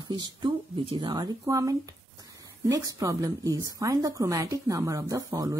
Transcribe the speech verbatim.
fish two, which is our requirement. Next problem is find the chromatic number of the following